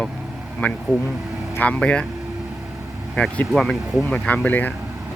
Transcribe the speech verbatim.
มันคุ้มทำไปฮะถ้าคิดว่ามันคุ้มมาทำไปเลยฮะ